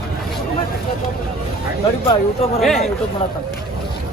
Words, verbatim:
YouTube YouTube ಮಾಡತ್ತ